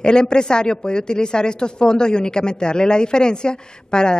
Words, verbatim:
El empresario puede utilizar estos fondos y únicamente darle la diferencia para